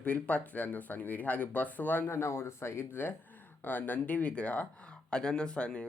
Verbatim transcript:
ಬಿಲ್ಪತ್ರೆಯನ್ನು ಸಹ ನೀಡಿ. ಹಾಗೆ ಬಸವಣ್ಣನವರು ಸಹ ಇದ್ದರೆ ನಂದಿ ವಿಗ್ರಹ ಅದನ್ನು ಸಹ ನೀವು